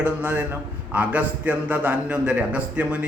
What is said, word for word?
ഇടുന്നതിനും അഗസ്ത്യന്ത Dhanvantari Agastya Muni